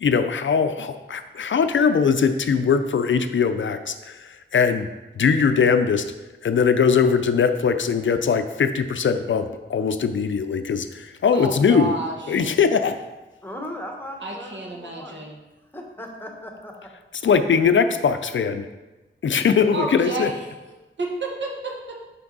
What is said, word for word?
you know, how how terrible is it to work for H B O Max and do your damnedest, and then it goes over to Netflix and gets like fifty percent bump almost immediately because, oh, oh, it's new. Gosh. Yeah. I can't imagine. It's like being an Xbox fan. You know, what can I say?